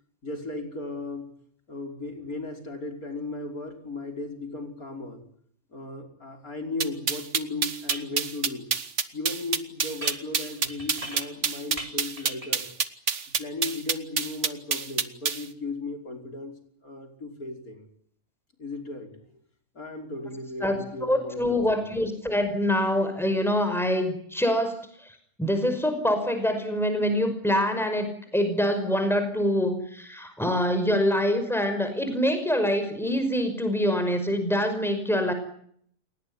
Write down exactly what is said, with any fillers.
Just like uh, uh, whe- when I started planning my work, my days become calmer. uh, i I knew what to do and when to do. Even if the workload was heavy, my mind felt lighter. Planning didn't remove my problems, but it gives me confidence uh, to face them. Is it right? I am totally agree That's with your so point true what also. you said now. Uh, You know, I just this is so perfect that you when when you plan and it it does wonder to uh, your life, and it make your life easy, to be honest. It does make your life.